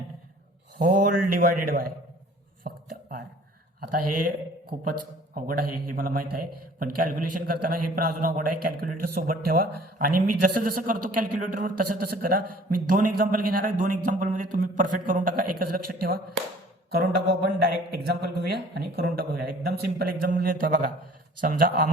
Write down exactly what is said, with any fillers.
Hole divided by फक्त R. आता हे खूपच अवघड आहे हे मला माहित आहे, पण कॅल्क्युलेशन करताना हे पण अजून अवघड आहे. कॅल्क्युलेटर सोबत ठेवा आणि मी जसं जसं करतो कॅल्क्युलेटरवर तसं तसं करा. मी दोन एक्झाम्पल घेणार आहे, दोन एक्झाम्पलमध्ये तुम्ही परफेक्ट करून टाका. एकच लक्षात ठेवा, करून टाकू आपण. डायरेक्ट एक्झाम्पल घेऊया आणि करून टाकूया. एकदम सिंपल एक्झाम्पल घेतोय बघा. समजा